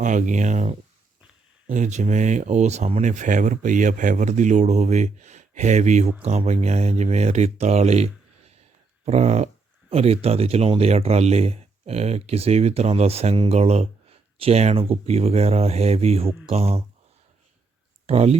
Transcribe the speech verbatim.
ਆ ਗਈਆਂ, ਜਿਵੇਂ ਉਹ ਸਾਹਮਣੇ ਫਾਈਬਰ ਪਈ ਆ, ਫਾਈਬਰ ਦੀ ਲੋੜ ਹੋਵੇ, ਹੈਵੀ ਹੁੱਕਾਂ ਪਈਆਂ ਆ, ਜਿਵੇਂ ਰੇਤਾ ਵਾਲੇ ਭਰਾ ਰੇਤਾ 'ਤੇ ਚਲਾਉਂਦੇ ਆ ਟਰਾਲੇ, ਕਿਸੇ ਵੀ ਤਰ੍ਹਾਂ ਦਾ ਸਿੰਗਲ ਚੈਨ ਕੁੱਪੀ ਵਗੈਰਾ, ਹੈਵੀ ਹੁੱਕਾਂ, ਟਰਾਲੀ